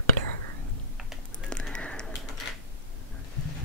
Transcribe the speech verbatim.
kleur.